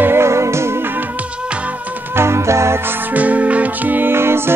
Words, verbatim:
And that's through Jesus.